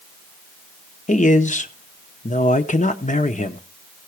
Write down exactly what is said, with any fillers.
He is. No, I cannot marry him.